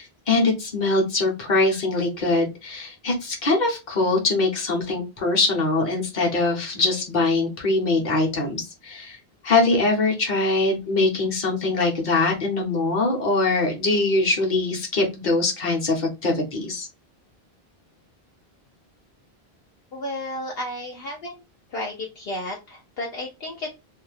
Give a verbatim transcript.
and it smelled surprisingly good. It's kind of cool to make something personal instead of just buying pre made items. Have you ever tried making something like that in the mall, or do you usually skip those kinds of activities? Well, I haven't tried it yet, but I think it